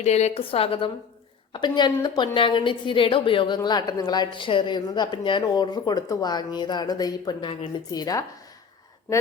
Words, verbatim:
വീഡിയോയിലേക്ക് സ്വാഗതം. അപ്പം ഞാൻ ഇന്ന് പൊന്നാങ്കണ്ണി ചീരയുടെ ഉപയോഗങ്ങളാട്ടെ നിങ്ങളായിട്ട് ഷെയർ ചെയ്യുന്നത്. അപ്പം ഞാൻ ഓർഡർ കൊടുത്ത് വാങ്ങിയതാണ് ഈ പൊന്നാങ്കണ്ണി ചീര. ഞാൻ